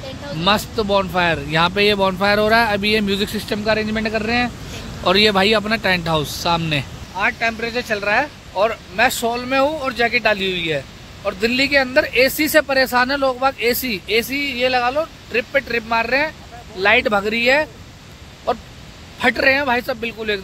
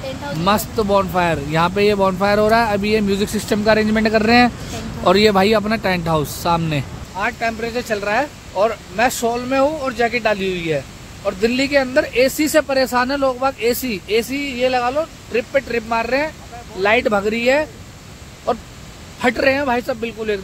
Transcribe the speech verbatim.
मस्त बॉनफायर, यहाँ पे ये बॉनफायर हो रहा है। अभी ये म्यूजिक सिस्टम का अरेंजमेंट कर रहे हैं और ये भाई अपना टेंट हाउस सामने। आज टेम्परेचर चल रहा है और मैं शॉल में हूँ और जैकेट डाली हुई है। और दिल्ली के अंदर एसी से परेशान है लोग बाग। एसी एसी ये लगा लो, ट्रिप पे ट्रिप मार रहे हैं, लाइट भग रही है और फट रहे हैं भाई सब बिल्कुल।